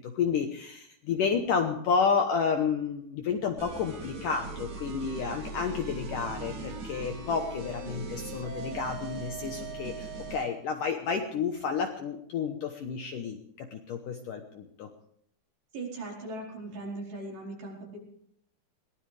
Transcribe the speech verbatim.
Quindi diventa un po' uhm, diventa un po' complicato, quindi anc anche delegare, perché poche veramente sono delegabili, nel senso che: okay, la vai vai tu, falla tu, punto, finisce lì, capito? Questo è il punto. Sì, certo, allora comprendo che la dinamica è un po' più